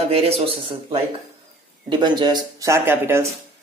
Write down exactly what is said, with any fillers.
various sources like debentures, share capitals,